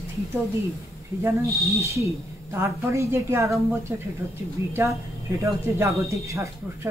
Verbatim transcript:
স্থিতদ্বীপ, সে যেন এক ঋষি। তারপরেই যেটি আরম্ভ হচ্ছে সেটা হচ্ছে বিটা, সেটা হচ্ছে জাগতিক শ্বাস প্রশ্বাস